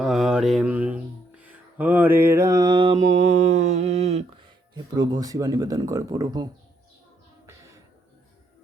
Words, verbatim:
হরে হরে রাম। হে প্রভু, সেবা নিবেদন কর প্রভু।